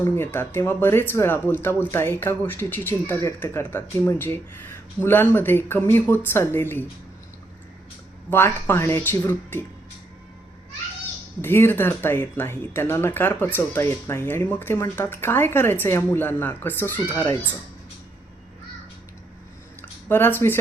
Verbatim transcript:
म्हणून येतात तेव्हा बरेच वेळा बोलता बोलता एका गोष्टीची चिंता व्यक्त करतात, ती म्हणजे मुलांमध्ये कमी होत चाललेली वाट पाहण्याची वृत्ती. धीर धरता येत नाही, त्यांना नकार पचवता येत नाही आणि मग ते म्हणतात काय करायचं या मुलांना, कसं सुधारायचं. बराच विचार